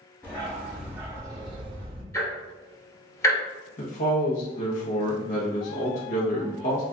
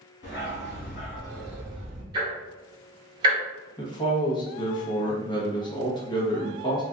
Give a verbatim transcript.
It follows, therefore, that it is altogether impossible